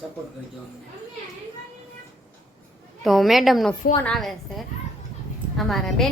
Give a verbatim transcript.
Support કરજો અમને. તો મેડમનો ફોન આવે છે અમારા બેન